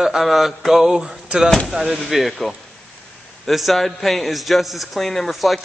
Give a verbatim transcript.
I'm gonna go to that side of the vehicle. This side paint is just as clean and reflective